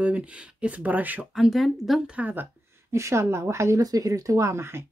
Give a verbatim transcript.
isbarasho and then dantaada insha allah waxaad ila soo xiriirtay waa maxay